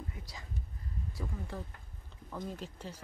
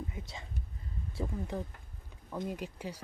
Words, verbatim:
보자. 조금 더 어미 곁에서